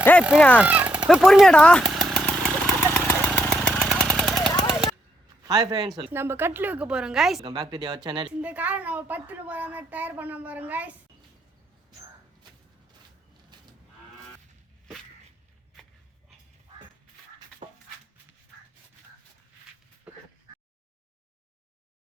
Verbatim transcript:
ஏய் பின்னா போய் பொறுமையாடா. ஹாய் ஃப்ரெண்ட்ஸ், நம்ம கட்ல வைக்க போறோம் guys. Welcome back to the our channel. இந்த காரை நம்ம பத்து ரூபாய் அந்த டயர் பண்ண போறோம் गाइस.